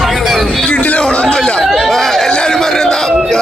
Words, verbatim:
വീട്ടിലെ ഓണമൊന്നുമില്ല. എല്ലാവരും പറയുന്ന